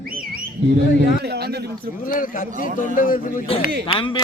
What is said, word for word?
தம்பி